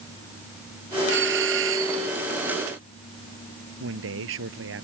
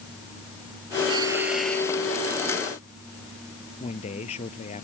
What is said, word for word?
One day, shortly after